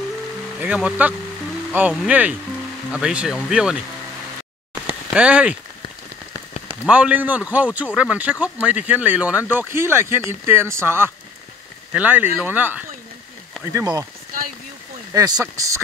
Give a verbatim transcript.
Enga một tắc ông nghe à bây sẽ ông viêu này ê mau linh non khâu trụ rồi mình sẽ khóc mấy thì khiến lấy lon ăn đó khi lại khiến intense sa thế lại lấy lon á anh thấy mò ê